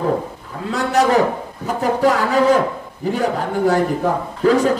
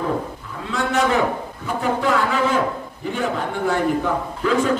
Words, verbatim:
안 만나고 카톡도 안 하고 이래야 맞는 거 아닙니까? 여기서